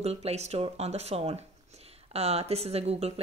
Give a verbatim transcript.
Google Play Store on the phone. Uh, this is a Google Play